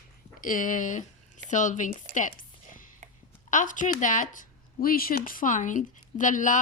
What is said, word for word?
uh, solving steps. After that, we should find the last